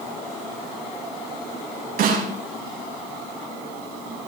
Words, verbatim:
(no speech)